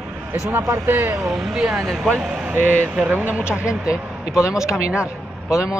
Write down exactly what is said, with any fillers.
Es una parte o un día en el cual eh, se reúne mucha gente y podemos caminar, podemos